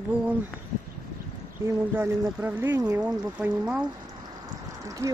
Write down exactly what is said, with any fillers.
бы он, ему дали направление, он бы понимал, какие